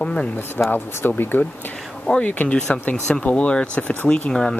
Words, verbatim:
and this valve will still be good. Or you can do something simple where it's if it's leaking around the